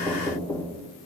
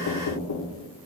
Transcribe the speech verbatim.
(no speech)